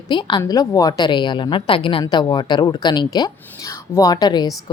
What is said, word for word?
అందులో వాటర్ వేయాలన్నమాట, తగినంత వాటర్ ఉడకనికే వాటర్ వేసుకొని